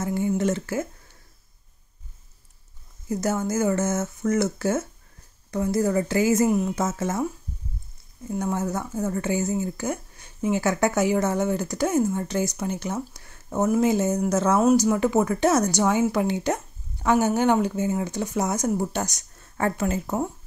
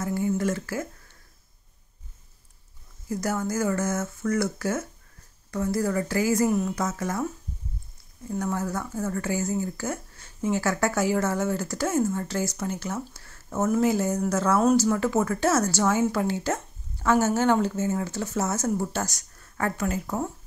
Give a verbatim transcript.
பாருங்க ஹேண்டில் இருக்குது. இதுதான் வந்து இதோட ஃபுல் லுக்கு. இப்போ வந்து இதோட ட்ரேசிங் பார்க்கலாம். இந்த மாதிரி தான் இதோட ட்ரேசிங் இருக்குது. நீங்கள் கரெக்டாக கையோட அளவு எடுத்துகிட்டு இந்த மாதிரி ட்ரேஸ் பண்ணிக்கலாம். ஒன்றுமே இல்லை, இந்த ரவுண்ட்ஸ் மட்டும் போட்டுட்டு அதை ஜாயின் பண்ணிவிட்டு அங்கங்கே நம்மளுக்கு வேணுங்கிற இடத்துல ஃப்ளார்ஸ் அண்ட் புட்டாஸ் ஆட் பண்ணியிருக்கோம்.